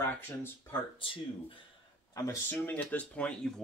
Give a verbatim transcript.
Fractions Part two. I'm assuming at this point you've